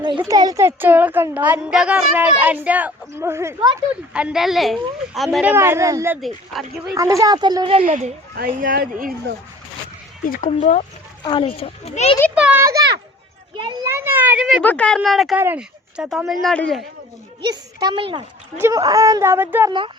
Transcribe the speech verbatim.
എന്റെ എന്റെ എന്റെ അല്ലേ അമരമരല്ലത് അന്റെ ചാത്തല്ലൂരല്ലത് ഇരുന്നോ ഇരിക്കുമ്പോ ആലോചിച്ചോ ഇപ്പൊ കർണാടകക്കാരാണ് തമിഴ്നാടില്ലേ തമിഴ്നാട് എന്താ പറഞ്ഞോ